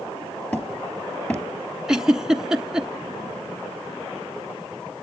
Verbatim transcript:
(no speech)